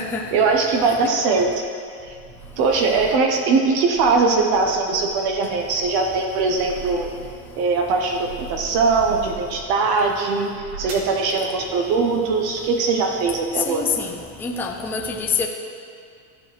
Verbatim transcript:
Eu acho que vai dar certo. Poxa, como é que, em que fase você está assim, do seu planejamento? Você já tem, por exemplo, é, a parte de documentação, de identidade? Você já está mexendo com os produtos? O que, que você já fez até sim, agora? Sim, sim. Então, como eu te disse,